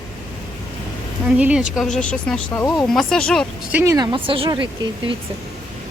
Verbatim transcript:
Ангеліночка вже щось знайшла. О, масажер. Тетя Ніна, масажер який, дивіться.